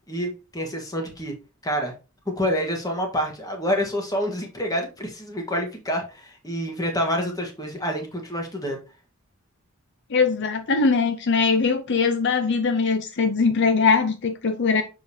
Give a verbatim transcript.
E tem a sensação de que, cara, o colégio é só uma parte. Agora eu sou só um desempregado que preciso me qualificar e enfrentar várias outras coisas, além de continuar estudando. Exatamente, né? E vem o peso da vida mesmo, de ser desempregado, de ter que procurar